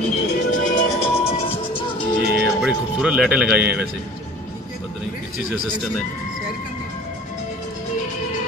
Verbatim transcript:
ये बड़ी खूबसूरत लाइटें लगाई हैं, वैसे पता नहीं किस चीज़ का सिस्टम है।